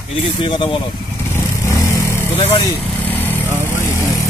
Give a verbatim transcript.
এদিকে ফিরে কথা বলো। কোথায় বাড়ি?